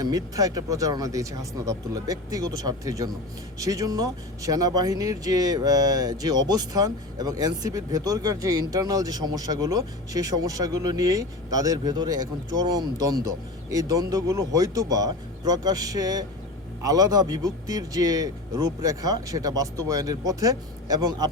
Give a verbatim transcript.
মিথ্যা একটা প্রচারণা দিয়েছে হাসনাত আব্দুল্লাহ ব্যক্তিগত স্বার্থের জন্য। সেই জন্য সেনাবাহিনীর যে যে অবস্থান এবং এনসিপির ভেতরকার যে ইন্টারনাল যে সমস্যাগুলো, সেই সমস্যাগুলো নিয়েই তাদের ভেতরে এখন চরম দ্বন্দ্ব। এই দ্বন্দ্বগুলো হয়তোবা প্রকাশ্যে আলাদা বিভক্তির যে রূপরেখা সেটা বাস্তবায়নের পথে এবং